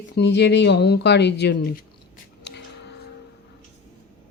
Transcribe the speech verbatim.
নিজের এই অহংকারের জন্যে।